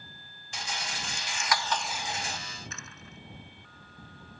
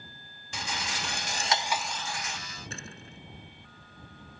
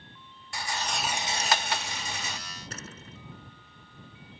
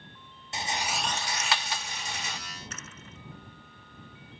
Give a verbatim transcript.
(no speech)